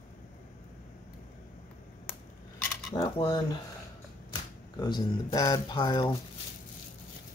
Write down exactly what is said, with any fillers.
So that one goes in the bad pile.